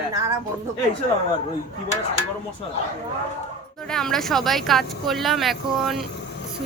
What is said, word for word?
আমরা সবাই কাজ করলাম, এখন